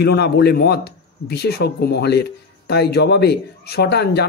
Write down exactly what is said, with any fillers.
ছিল না বলে মত বিশেষজ্ঞ মহলের। তাই জবাবে সটান